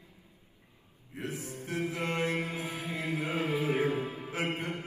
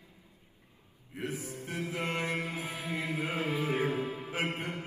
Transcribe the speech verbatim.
يستدعي الحنان